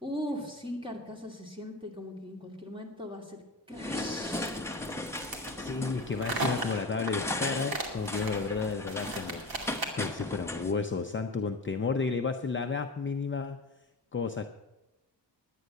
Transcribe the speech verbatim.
Uf, sí, Carcasa se siente como que en cualquier momento va a ser crash. Sí, es que va a ser como la tabla de perro, como que uno lo trata de tratar como que si fuera un hueso santo con temor de que le pase la más mínima cosa.